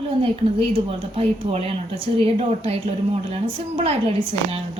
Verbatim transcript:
വന്നേക്കുന്നത് ഇതുപോലത്തെ പൈപ്പ് പോലെയാണ് കേട്ടോ. ചെറിയ ഡോട്ടായിട്ടുള്ളൊരു മോഡലാണ്, സിമ്പിളായിട്ടുള്ള ഡിസൈനാണ് കേട്ടോ.